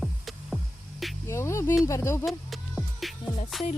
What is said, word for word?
எவ்வளோ மீன் வருது பார். லெஃப்ட் சைடில்